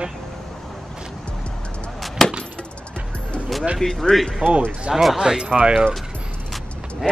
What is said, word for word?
Will that be three? Holy smokes, that's high up.